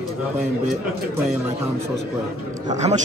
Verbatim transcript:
playing bit, playing like how I'm supposed to play. How much